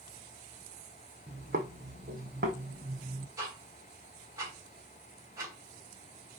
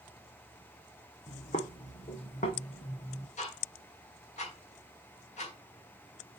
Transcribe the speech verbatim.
(no speech)